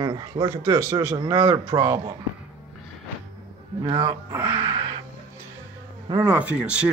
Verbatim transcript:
Look at this, there's another problem. Now, I don't know if you can see